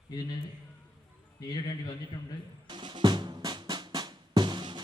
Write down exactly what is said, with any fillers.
ഇതിന് നേരിടേണ്ടി വന്നിട്ടുണ്ട്.